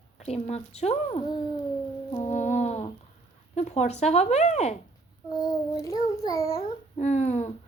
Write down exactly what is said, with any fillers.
Cream মাখছো? ও তুমি ফর্সা হবে? হুম